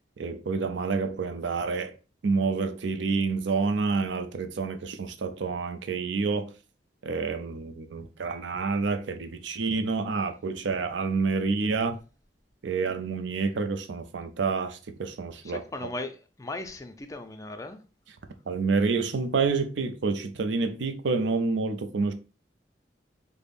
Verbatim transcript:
e poi da male che puoi andare, muoverti lì in zona, in altre zone che sono stato anche io, ehm, Granada che è lì vicino, ah, poi c'è Almeria e Almuñécar che sono fantastiche, sono Sai sulla che non ho costa. mai, mai sentita nominare? Almeria sono paesi piccoli, cittadine piccole, non molto conosciute,